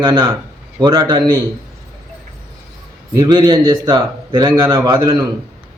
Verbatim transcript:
తెలంగాణ పోరాటాన్ని నిర్వీర్యం చేస్తా తెలంగాణ వాదులను